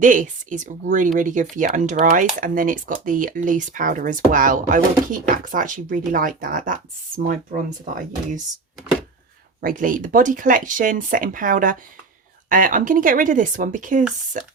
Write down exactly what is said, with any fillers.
This is really, really good for your under eyes. And then it's got the loose powder as well. I will keep that because I actually really like that. That's my bronzer that I use regularly. The Body Collection setting powder. Uh, I'm going to get rid of this one because